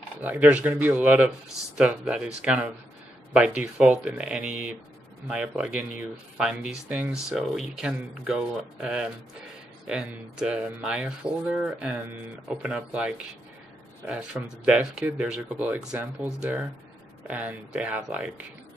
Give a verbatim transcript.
like there's going to be a lot of stuff that is kind of by default in any Maya plugin. You find these things, so you can go um, in the Maya folder and open up like uh, from the dev kit. There's a couple of examples there, and they have like